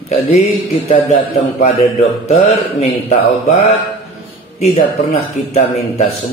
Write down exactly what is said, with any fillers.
Jadi kita datang pada dokter minta obat, tidak pernah kita minta sembuh.